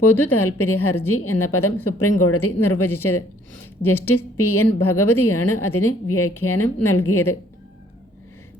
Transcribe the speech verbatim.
പൊതു താൽപ്പര്യ ഹർജി എന്ന പദം സുപ്രീം കോടതി നിർവചിച്ചത്. ജസ്റ്റിസ് പി എൻ ഭഗവതിയാണ് അതിന് വ്യാഖ്യാനം നൽകിയത്.